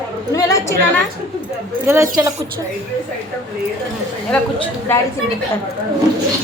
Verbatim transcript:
నువ్వు ఎలా వచ్చి నాన్న ఇలా వచ్చి ఎలా కూర్చో ఎలా కూర్చో డాడీ తింటాను